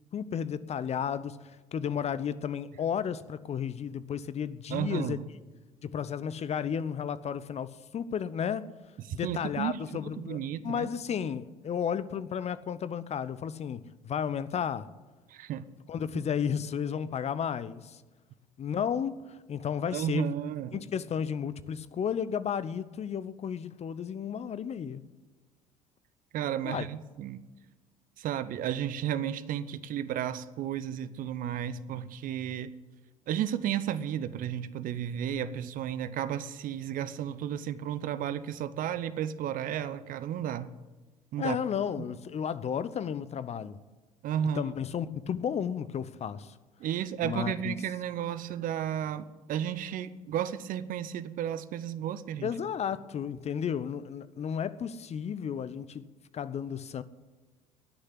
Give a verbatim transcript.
super detalhados, que eu demoraria também horas para corrigir, depois seria dias uhum. ali de processo, mas chegaria num relatório final super, né, Sim, detalhado sobre... Bonito, mas né? assim, eu olho para minha conta bancária, eu falo assim, vai aumentar? Quando eu fizer isso, eles vão pagar mais? Não, então vai uhum. ser vinte questões de múltipla escolha, gabarito, e eu vou corrigir todas em uma hora e meia. Cara, mas vai. assim... Sabe, a gente realmente tem que equilibrar as coisas e tudo mais, porque a gente só tem essa vida para a gente poder viver e a pessoa ainda acaba se desgastando tudo assim por um trabalho que só tá ali para explorar ela, cara, não dá. Não é, dá. não, eu, eu adoro também meu trabalho. Uhum. Também sou muito bom no que eu faço. Isso, é porque vem aquele negócio da... A gente gosta de ser reconhecido pelas coisas boas que a gente faz. Exato, entendeu? Não, não é possível a gente ficar dando sangue